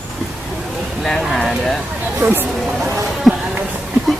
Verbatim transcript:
Lang ada.